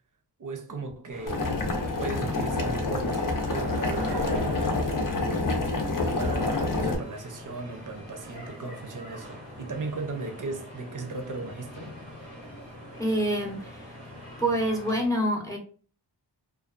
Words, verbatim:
¿O es como que puedes utilizarlo para, no sé, para la sesión o para el paciente? ¿Cómo funciona eso? Y también cuéntame de qué es, de qué se trata el humanista. Eh, pues bueno, eh,